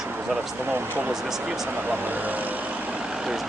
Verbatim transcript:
Зараз встановимо коло зв'язків, саме головне. Тобто